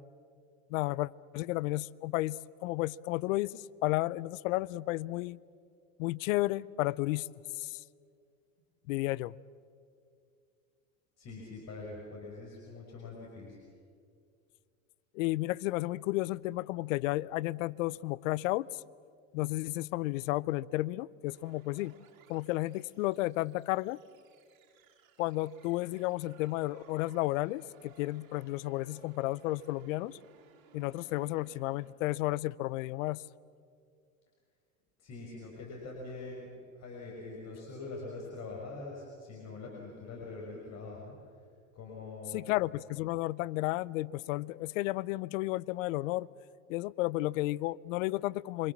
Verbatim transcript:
nada, me parece que también es un país, como pues, como tú lo dices, palabra, en otras palabras, es un país muy, muy chévere para turistas, diría yo. Sí, sí, para lectores es mucho más difícil. Y mira que se me hace muy curioso el tema como que allá hayan tantos como crash outs. No sé si estés familiarizado con el término, que es como, pues sí, como que la gente explota de tanta carga. Cuando tú ves, digamos, el tema de horas laborales, que tienen, por ejemplo, los japoneses comparados con los colombianos, y nosotros tenemos aproximadamente tres horas en promedio más. Sí, sino que allá también eh, es no solo las horas trabajadas, sino la cultura alrededor del trabajo, ¿no? Sí, Como, claro, pues que es un honor tan grande y pues todo el te- es que allá mantiene mucho vivo el tema del honor y eso, pero pues lo que digo, no lo digo tanto como